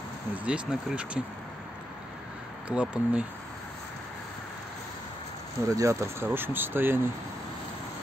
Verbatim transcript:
Здесь на крышке клапанный. Радиатор в хорошем состоянии.